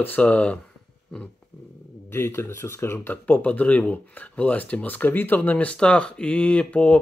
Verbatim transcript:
С деятельностью, скажем так, по подрыву власти московитов на местах и по